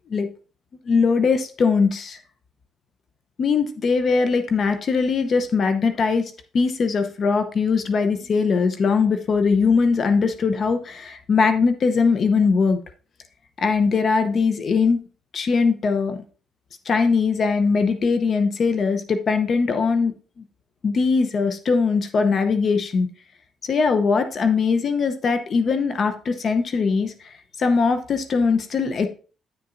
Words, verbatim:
like lodestones means they were like naturally just magnetized pieces of rock used by the sailors long before the humans understood how magnetism even worked. And there are these ancient uh, Chinese and Mediterranean sailors dependent on these uh, stones for navigation. So, yeah, what's amazing is that even after centuries, some of the stones still